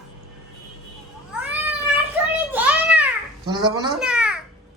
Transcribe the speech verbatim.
চলে যাবো না?